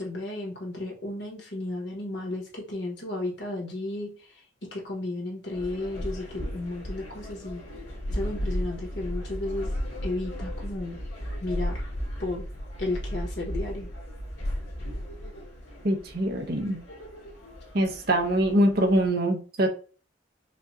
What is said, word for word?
observé y encontré una infinidad de animales que tienen su hábitat allí y que conviven entre ellos y que un montón de cosas y es algo impresionante que uno muchas veces evita como mirar por el quehacer diario. Qué chévere. Está muy, muy profundo. O sea,